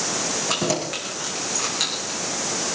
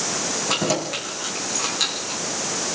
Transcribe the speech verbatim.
(no speech)